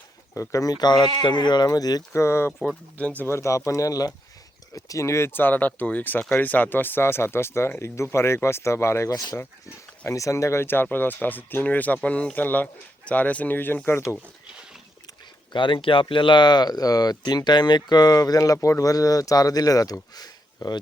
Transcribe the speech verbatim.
कमी काळात कमी वेळामध्ये एक पोट त्यांचं भरतं. आपण यांना तीन वेळेस चारा टाकतो. एक सकाळी सात वाजता सात वाजता एक दुपार एक वाजता बारा एक वाजता आणि संध्याकाळी चार पाच वाजता असं तीन वेळेस आपण त्यांना चाऱ्याचं नियोजन करतो. कारण की आपल्याला तीन टाईम एक त्यांना पोटभर चारा दिला जातो.